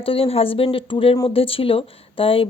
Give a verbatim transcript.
এতদিন হাজব্যান্ড ট্যুরের মধ্যে ছিল, তাই